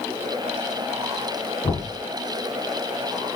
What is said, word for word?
(no speech)